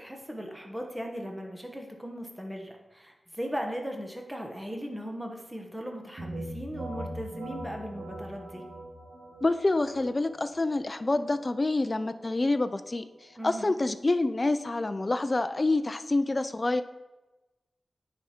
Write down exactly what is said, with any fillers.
باحس بالإحباط يعني لمّا المشاكل تكون مستمرة، إزاي بقى نقدر نشجع الأهالي إن هم بس يفضلوا متحمسين وملتزمين بقى بالمبادرات دي؟ بُصّي، هو خلّي بالِك أصلًا الإحباط ده طبيعي لمّا التغيير يبقى بطيء، أصلًا اهم. تشجيع الناس على ملاحظة أي تحسين كده صغير